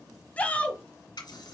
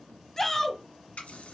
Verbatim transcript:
No!